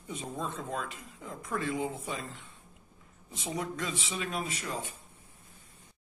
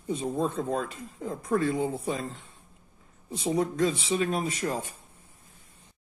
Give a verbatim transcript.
is a work of art, a pretty little thing. This will look good sitting on the shelf.